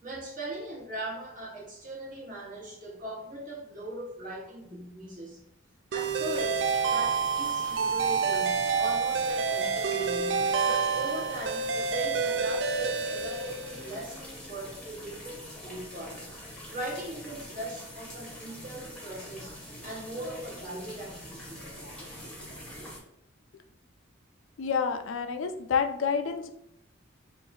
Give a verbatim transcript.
When spelling and grammar are externally managed, the cognitive load of writing decreases. At first, that feels liberating, almost like empowering, but over time, the brain adapts to relatively less effort to repeat and try. Writing becomes less of an internal process and more of a guided activity. Yeah, and I guess that guidance